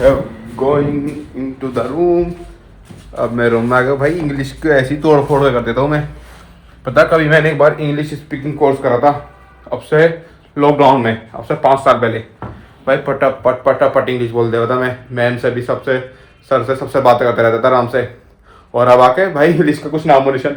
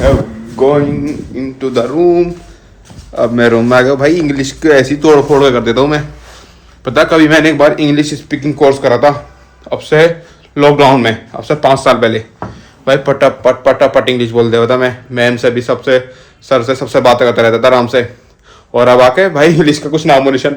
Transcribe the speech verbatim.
Going into the room. अब मैं room में आ गया भाई। इंग्लिश को ऐसी तोड़ फोड़ कर देता हूँ मैं। पता कभी मैंने एक बार इंग्लिश स्पीकिंग कोर्स करा था, अब से लॉकडाउन में, अब से पाँच साल पहले। भाई पटा पट पटा पट इंग्लिश बोल देता था मैं। मैम से भी सबसे, सर से सबसे बातें करता रहता था आराम से। और अब आके भाई इंग्लिश का कुछ नामो निशान